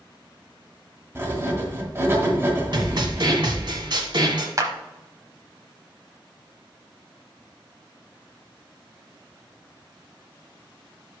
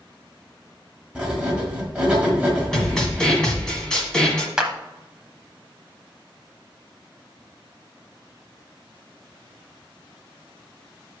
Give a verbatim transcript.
(no speech)